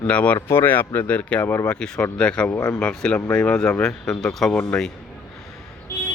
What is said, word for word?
নামার পরে আপনাদেরকে আবার বাকি শট দেখাবো। আমি ভাবছিলাম নাইমা যাবে, কিন্তু খবর নাই।